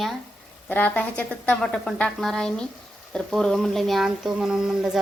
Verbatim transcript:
तर आता ह्याच्यातच टमाटर पण टाकणार आहे मी. तर पोरगं म्हणलं मी आणतो म्हणून म्हणलं